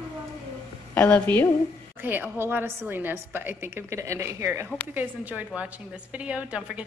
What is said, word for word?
I love you. I love you. Okay, a whole lot of silliness, but I think I'm gonna end it here. I hope you guys enjoyed watching this video. Don't forget